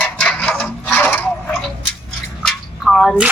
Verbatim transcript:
ஆறு